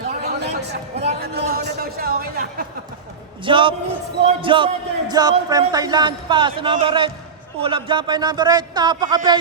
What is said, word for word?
Wala kang lunch. Wala kang lunch. Wala daw siya, okay na. Job, job, job, prem Thailand, pass, number eight. Pull up jump by number eight. Napaka